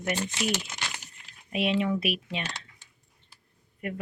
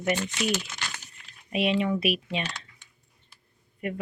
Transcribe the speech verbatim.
seventy. Ayan yung date niya.